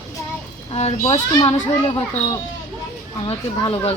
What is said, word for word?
আর বয়স্ক মানুষ হইলে হয়তো আমাকে ভালোবাসে।